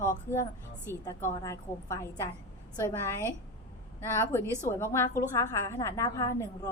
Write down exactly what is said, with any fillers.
ทอเครื่องสีตะกอลายโคมไฟจ้ะสวยไหมนะคะผืนนี้สวยมากๆคุณลูกค้าค่ะขนาดหน้าผ้าหนึ่งร้อย